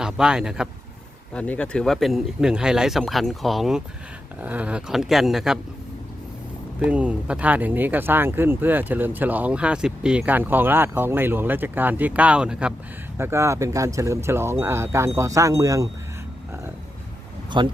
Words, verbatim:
กราบไหว้นะครับตอนนี้ก็ถือว่าเป็นอีกหนึ่งไฮไลท์สำคัญของขอนแก่นนะครับซึ่งพระธาตุแห่งนี้ก็สร้างขึ้นเพื่อเฉลิมฉลองห้าสิบปีการครองราชย์ของในหลวงรัชกาลที่เก้านะครับแล้วก็เป็นการเฉลิมฉลองการก่อสร้างเมือง